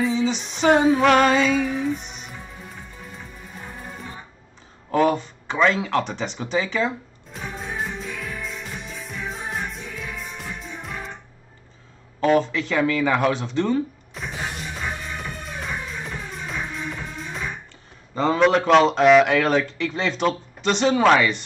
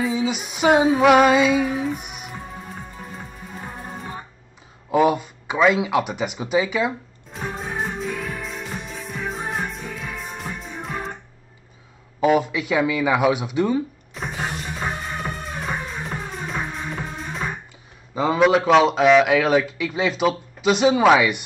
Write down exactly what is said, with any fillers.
in the sunrise. Of Crying at the Discotheque. Of Ik ga mee naar House of Doom. Dan wil ik wel uh, eigenlijk, ik bleef tot The Sunrise.